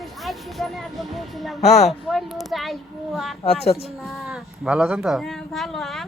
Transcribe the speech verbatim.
হ্যাঁ আচ্ছা আচ্ছা ভালো আছেন তো?